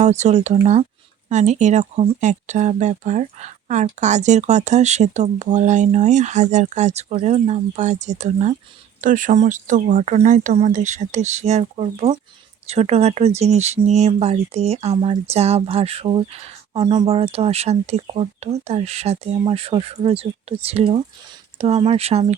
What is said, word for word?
চলতো না, মানে এরকম একটা ব্যাপার। আর কাজের কথা সে তো বলাই নয়, হাজার কাজ করেও নাম পাওয়া যেত না। তো সমস্ত ঘটনাই তোমাদের সাথে শেয়ার করব। ছোটোখাটো জিনিস নিয়ে বাড়িতে আমার যা ভাসুর অনবরত অশান্তি করত, তার সাথে আমার শ্বশুরও যুক্ত ছিল। তো আমার স্বামী